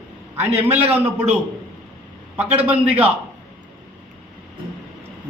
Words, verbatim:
ఆయన ఎమ్మెల్యేగా ఉన్నప్పుడు పకడ్బందీగా